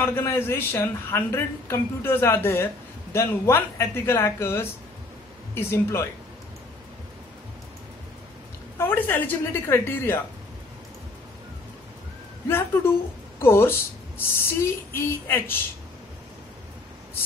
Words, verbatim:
organization one hundred computers are there, then one ethical hacker is employed. Now what is eligibility criteria? You have to do course C E H.